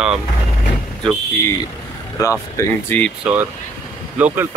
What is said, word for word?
जो कि rafting, jeeps और लोकल